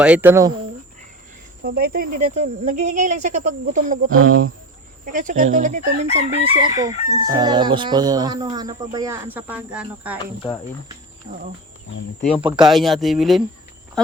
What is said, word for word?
Mabait ano? Uh, mabait ito, hindi na ito. Nag-iingay lang siya kapag gutom na gutom. Uh, Kaya so katulad nito, minsan busy ako. Hindi sila ah, lang pa na, ano, ano, pabayaan sa pag-ano kain. Pagkain? Oo. Ito yung pagkain niya, Ate Evelyn.